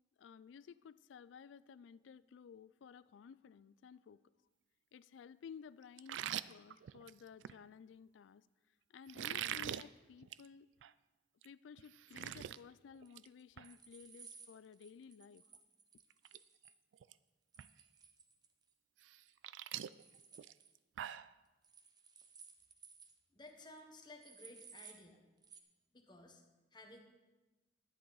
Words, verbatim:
Uh, music could survive as a mental glue for a confidence and focus. It's helping the brain focus for the challenging task. And do you think that people people should create a personal motivation playlist for a daily life? That sounds like a great idea because having